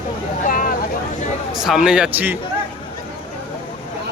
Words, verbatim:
সামনে যাচ্ছি।